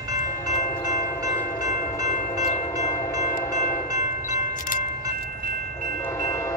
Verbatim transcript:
(no speech)